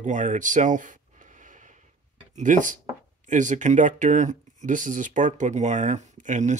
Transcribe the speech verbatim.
wire itself. This is a conductor. This is a spark plug wire, and this